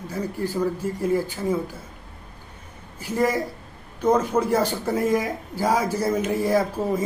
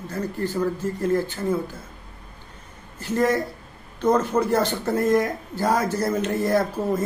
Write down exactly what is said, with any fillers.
धन की समृद्धि के लिए अच्छा नहीं होता। इसलिए तोड़ फोड़ की आवश्यकता नहीं है, जहाँ जगह मिल रही है आपको